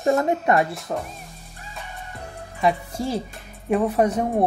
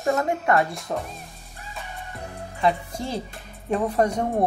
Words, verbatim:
pela metade só. Aqui eu vou fazer um